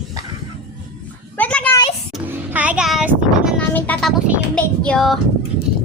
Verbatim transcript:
Wait lang guys! Hi guys! Dito na namin tatapusin yung video.